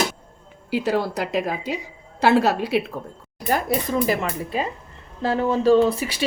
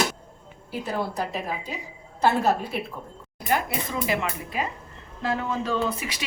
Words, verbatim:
ಈ ಥರ ಒಂದು ತಟ್ಟೆಗೆ ಹಾಕಿ ತಣ್ಣಗಾಗ್ಲಿಕ್ಕೆ ಇಟ್ಕೋಬೇಕು. ಈಗ ಹೆಸರುಂಡೆ ಮಾಡಲಿಕ್ಕೆ ನಾನು ಒಂದು ಸಿಕ್ಸ್ಟಿ